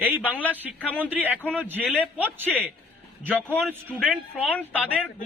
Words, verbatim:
এই বাংলার শিক্ষামন্ত্রী এখনো জেলে পড়ছে, যখন স্টুডেন্ট ফ্রন্ট তাদের